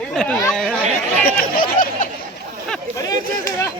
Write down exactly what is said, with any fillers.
Balik siya sila.